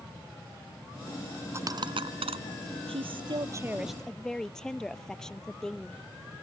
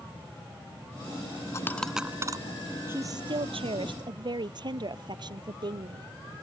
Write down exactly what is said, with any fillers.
She still cherished a very tender affection for Bingley.